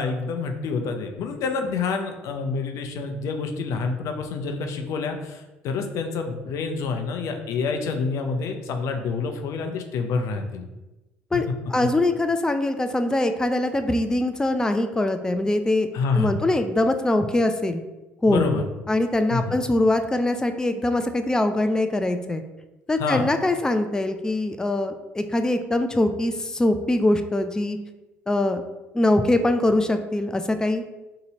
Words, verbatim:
एकदम हट्टी होतात ते. म्हणून त्यांना ध्यान, अ, मेडिटेशन ज्या गोष्टी लहानपणापासून जर का शिकवल्या, तरच त्यांचा ब्रेन जो आहे ना, या एआयच्या दुनियामध्ये चांगला डेव्हलप होईल आणि ते स्टेबल राहतील. पण अजून एखादं सांगेल का? समजा एखाद्याला त्या ब्रीथिंगचं नाही कळत आहे, म्हणजे ते हां, म्हणतो ना हां. एकदमच नवखे असेल कोण बरोबर. आणि त्यांना हं. आपण सुरुवात करण्यासाठी एकदम असं काहीतरी अवघड नाही करायचंय. तर त्यांना हां. काय सांगता येईल, की अ, एखादी एकदम छोटी सोपी गोष्ट जी अ, नवखे पण करू शकतील असं काही?